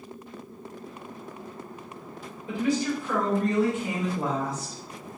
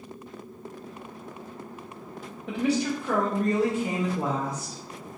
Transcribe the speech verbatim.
But Mister Crow really came at last.